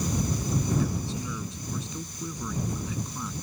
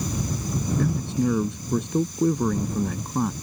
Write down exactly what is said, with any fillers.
Emmy's nerves were still quivering from that climb.